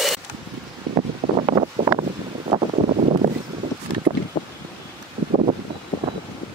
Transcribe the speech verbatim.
(no speech)